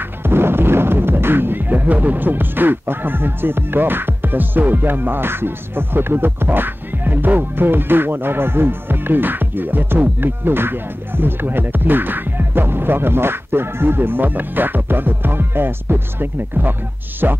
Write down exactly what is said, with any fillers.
Jeg hørte to skud og kom hen til et bop. Der så jeg Marcis forkryblet og krop. Han lå på jorden og var ved at dø. Yeah. Jeg tog mit nohjerte, nu skulle han have klø. Bum, fuck ham op, den lille motherfucker. Blonde punk ass bitch, stinkende cock. Suck.